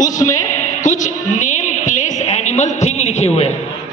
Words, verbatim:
उसमें कुछ name place animal thing लिखे हुए हैं।